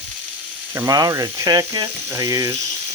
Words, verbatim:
Thermometer to check it, I use